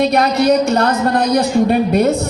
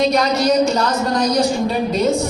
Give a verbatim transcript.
क्या किए, क्लास बनाई है स्टूडेंट बेस,